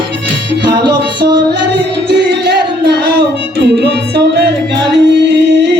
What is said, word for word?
আলোক চলের ইঞ্জিনের নাও, পুলক চলের গাড়ি।